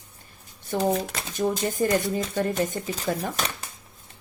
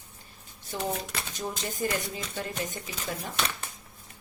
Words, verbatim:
सो so, जो जैसे resonate करे वैसे पिक करना।